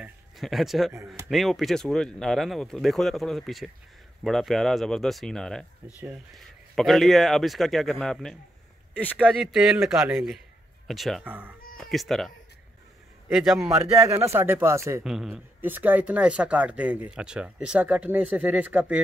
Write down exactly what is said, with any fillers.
अच्छा नहीं वो पीछे सूरज आ रहा है ना, वो तो देखो जरा थोड़ा सा पीछे, बड़ा प्यारा ज़बरदस्त सीन आ रहा है। अच्छा पकड़ लिया है, अब इसका क्या करना है आपने? इसका जी तेल निकालेंगे। अच्छा हाँ। किस तरह? ये जब मर जाएगा ना साढ़े पास है, इसका इतना हिस्सा काट देंगे। अच्छा हिस्सा कटने से फिर इसका पेट